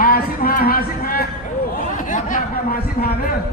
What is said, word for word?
ห้าสิบห้าห้าสิบห้าครับครับห้าสิบห้าเด้อ